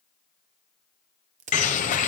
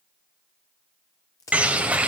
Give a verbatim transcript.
(no speech)